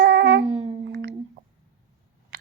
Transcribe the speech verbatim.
(no speech)